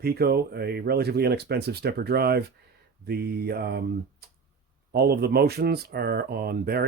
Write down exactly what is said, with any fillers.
Pico, a relatively inexpensive stepper drive. The um, all of the motions are on bearing